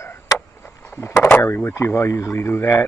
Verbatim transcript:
you can carry with you. I usually do that.